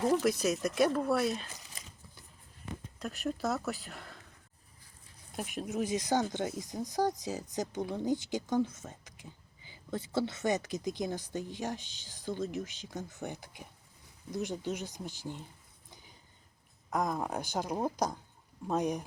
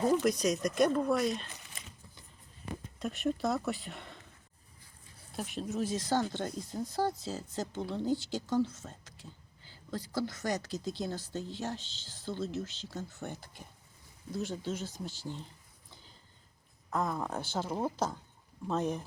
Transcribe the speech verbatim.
губиться і таке буває. Так що так ось. Так що, друзі, Сандра і сенсація – це полунички-конфетки. Ось конфетки такі настоящі, солодющі конфетки. Дуже-дуже смачні. А Шарлота має